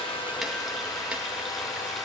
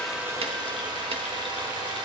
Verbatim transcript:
(no speech)